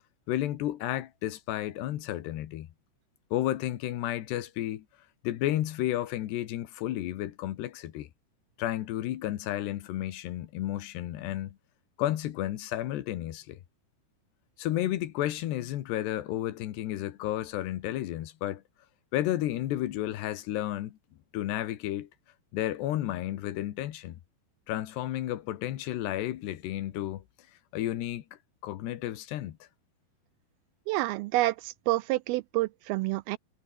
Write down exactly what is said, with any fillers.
willing to act despite uncertainty. Overthinking might just be the brain's way of engaging fully with complexity, trying to reconcile information, emotion, and consequence simultaneously. So maybe the question isn't whether overthinking is a curse or intelligence, but whether the individual has learned to navigate their own mind with intention, transforming a potential liability into a unique cognitive strength. Yeah, that's perfectly put from your end.